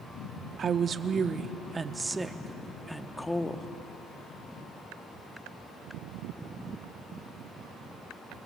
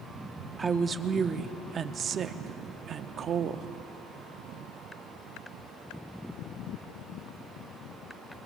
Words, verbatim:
I was weary and sick and cold.